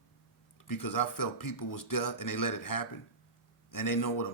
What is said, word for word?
because I felt people was there and they let it happen, and they know what I'm